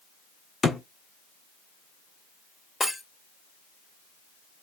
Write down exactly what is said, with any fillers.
(no speech)